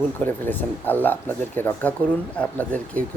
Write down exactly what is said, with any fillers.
ভুল করে ফেলেছেন। আল্লাহ আপনাদেরকে রক্ষা করুন, আপনাদেরকে